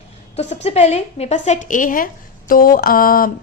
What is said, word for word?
तो सबसे पहले मेरे पास सेट ए है, तो आ,